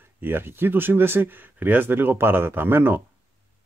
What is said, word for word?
Η αρχική του σύνδεση χρειάζεται λίγο παρατεταμένο